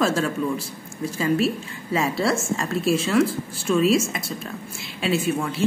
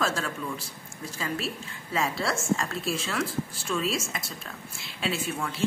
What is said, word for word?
further uploads, which can be letters, applications, stories, et cetera. And if you want